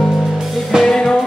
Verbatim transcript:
(no speech)